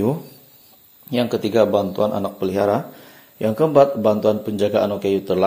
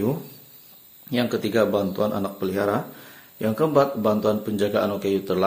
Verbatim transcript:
Yang ketiga, bantuan anak pelihara. Yang keempat, bantuan penjagaan O K U terlarang.